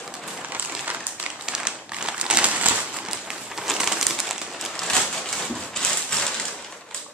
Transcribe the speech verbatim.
(no speech)